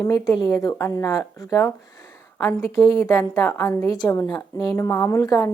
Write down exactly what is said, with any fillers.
ఏమీ తెలియదు అన్నారుగా, అందుకే ఇదంతా అంది జమున. నేను మామూలుగానే